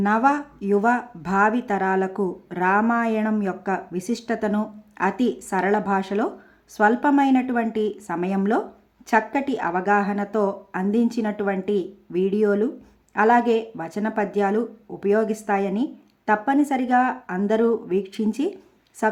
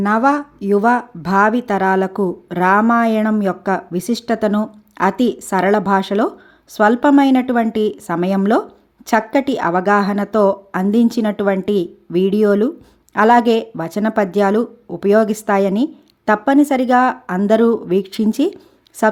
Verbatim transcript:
నవ యువ భావితరాలకు రామాయణం యొక్క విశిష్టతను అతి సరళ భాషలో స్వల్పమైనటువంటి సమయంలో చక్కటి అవగాహనతో అందించినటువంటి వీడియోలు అలాగే వచన పద్యాలు ఉపయోగిస్తాయని తప్పనిసరిగా అందరూ వీక్షించి